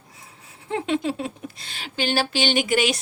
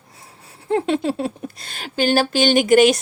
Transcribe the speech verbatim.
Feel na feel ni Grace